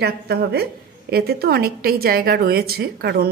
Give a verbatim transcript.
রাখতে হবে। এতে তো অনেকটাই জায়গা রয়েছে, কারণ